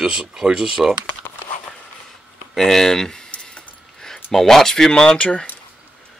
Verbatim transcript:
just close this up. And my watch view monitor,